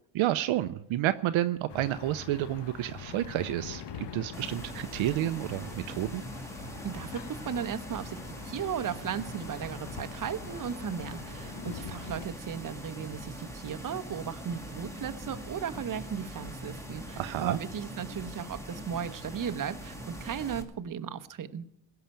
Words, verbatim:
Ja, schon. Wie merkt man denn, ob eine Auswilderung wirklich erfolgreich ist? Gibt es bestimmte Kriterien oder Methoden? Und dafür prüft man dann erstmal, ob sich die Tiere oder Pflanzen über längere Zeit halten und vermehren. Und die Fachleute zählen dann regelmäßig die Tiere, beobachten die Brutplätze oder vergleichen die Pflanzenlisten. Aber Aha. wichtig ist natürlich auch, ob das Moai stabil bleibt und keine neuen Probleme auftreten.